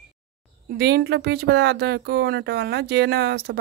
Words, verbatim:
దీంట్లో పీచు పదార్థం ఎక్కువ ఉండటం వలన జీర్ణ వ్యవస్థ